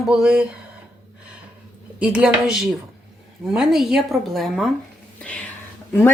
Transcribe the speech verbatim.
були і для ножів. У мене є проблема.